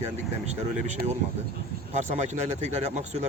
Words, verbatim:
Geldik demişler. Öyle bir şey olmadı. Parsa makineyle tekrar yapmak istiyorlar.